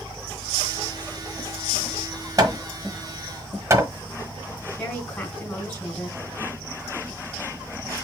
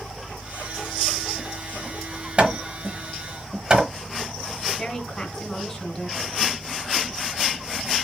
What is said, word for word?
Very clapped him on the shoulder.